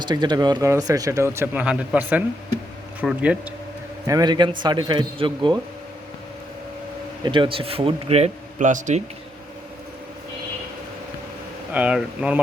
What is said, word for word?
Plastic যেটা ব্যবহার করা হচ্ছে সেটা হচ্ছে আপনার hundred percent fruit grade American certified যোগ্য। এটা হচ্ছে ফুড গ্রেড প্লাস্টিক, আর নর্মাল